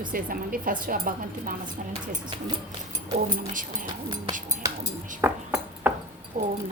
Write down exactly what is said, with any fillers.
చూసేసామండి. First ఆ భగవంతుని నామస్మరణ చేసేసుకోండి. ఓం నమః శివాయ, ఓం నమః శివాయ, ఓం నమః శివాయ, ఓం